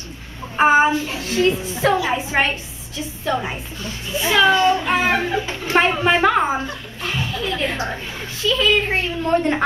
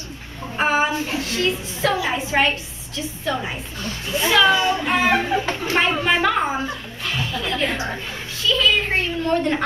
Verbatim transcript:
Um, she's so nice, right? Just so nice. So, um, my, my mom hated her. She hated her even more than I